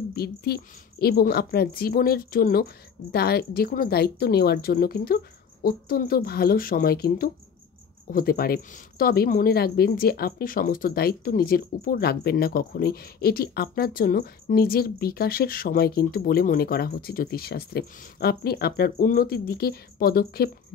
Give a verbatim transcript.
বৃদ্ধি এবং আপনার জীবনের জন্য দায় যে কোনো দায়িত্ব নেওয়ার জন্য কিন্তু অত্যন্ত ভালো সময় কিন্তু হতে পারে। তবে মনে রাখবেন যে আপনি সমস্ত দায়িত্ব নিজের উপর রাখবেন না কখনোই। এটি আপনার জন্য নিজের বিকাশের সময় কিন্তু বলে মনে করা হচ্ছে জ্যোতিষশাস্ত্রে। আপনি আপনার উন্নতির দিকে পদক্ষেপ